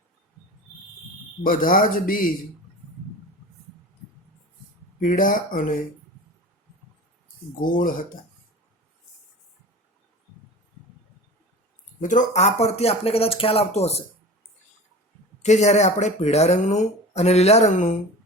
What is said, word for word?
બધા જ બીજ પીળા અને ગોળ હતા. મિત્રો, આ પરથી આપણે કદાચ ખ્યાલ આવતો હશે કે જ્યારે આપણે પીળા રંગનું અને લીલા રંગનું